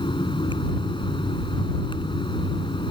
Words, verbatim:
(no speech)